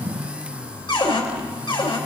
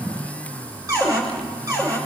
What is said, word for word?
(no speech)